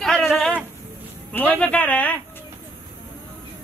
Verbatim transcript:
मुँह पे कर है